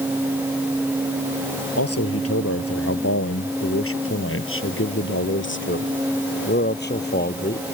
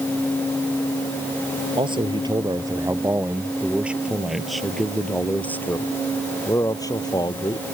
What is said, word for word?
Also he told Arthur how Balin, the worshipful knight, shall give the daughter a skirt, whereof shall fall great